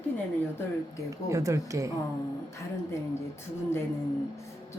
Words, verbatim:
필리핀에는 여덟 개고 여덟 개. 어, 다른 데는 이제 두 군데는